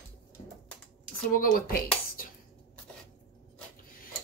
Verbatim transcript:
So we'll go with paste.